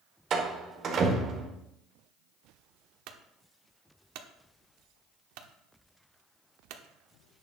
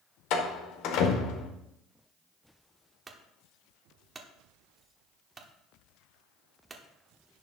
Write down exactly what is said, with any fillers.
(no speech)